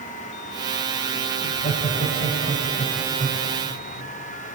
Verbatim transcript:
(no speech)